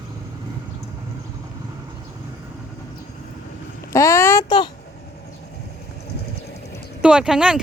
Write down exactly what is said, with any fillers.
เออตัวตรวจข้างนั้น